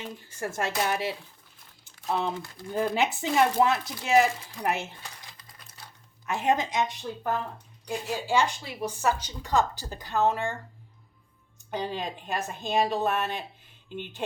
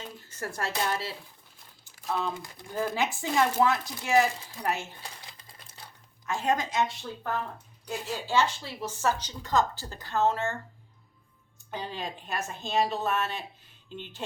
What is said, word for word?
since I got it. Um, the next thing I want to get, and I I haven't actually found, it, it actually will suction cup to the counter, and it has a handle on it, and you take